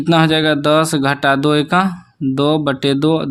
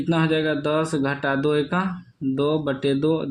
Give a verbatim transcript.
कितना हो जाएगा दस घटा दो एका दो बटे दो